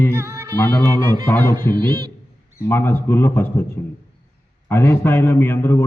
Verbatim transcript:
మండలంలో థర్డ్ వచ్చింది, మన స్కూల్లో ఫస్ట్ వచ్చింది. అదే స్థాయిలో మీ అందరూ